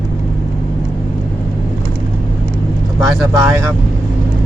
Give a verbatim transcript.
สบายๆครับ